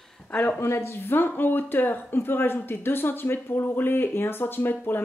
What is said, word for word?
Alors on a dit vingt en hauteur, on peut rajouter deux centimètres pour l'ourlet et un centimètre pour la